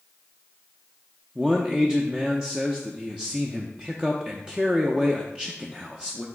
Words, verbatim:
One aged man says that he has seen him pick up and carry away a chicken house with